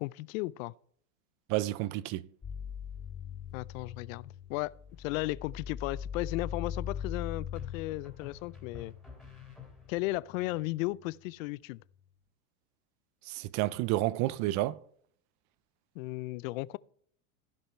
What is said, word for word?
Compliqué ou pas? Vas-y, compliqué. Attends, je regarde. Ouais, celle-là, elle est compliquée pour elle. C'est pas, c'est une information pas très, in- pas très intéressante, mais quelle est la première vidéo postée sur YouTube? C'était un truc de rencontre déjà. Hmm, de rencontre?